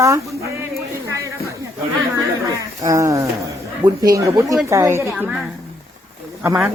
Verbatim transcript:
เอ่อบุญเพลงกับวุฒิไกรที่มาเอามา